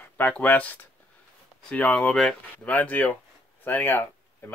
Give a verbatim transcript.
back west. See you all in a little bit. Divine Zeal, signing out.